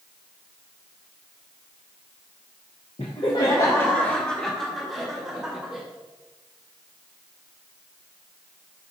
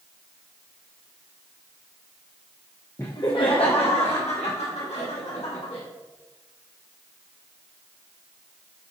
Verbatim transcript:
(no speech)